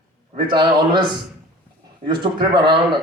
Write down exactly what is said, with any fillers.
which I always used to crib around